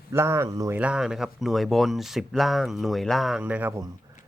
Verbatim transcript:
ล่างหน่วยล่างนะครับหน่วยบนสิบล่างหน่วยล่างนะครับผม